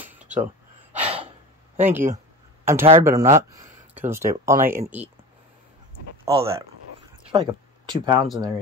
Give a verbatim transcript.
So, thank you. I'm tired, but I'm not, because I'm stay up all night and eat all that. There's probably like a two pounds in there.